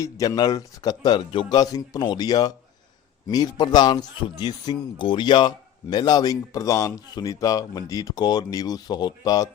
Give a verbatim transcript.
general ਸਕੱਤਰ ਜੋਗਾ ਸਿੰਘ ਭਨੌਲੀਆ, ਮੀਤ ਪ੍ਰਧਾਨ ਸੁਰਜੀਤ ਸਿੰਘ ਗੋਰੀਆ, ਮਹਿਲਾ ਵਿੰਗ ਪ੍ਰਧਾਨ ਸੁਨੀਤਾ ਮਨਜੀਤ ਕੌਰ, ਨੀਰੂ ਸਹੋਤਾ,